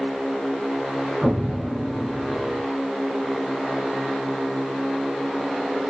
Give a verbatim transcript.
(no speech)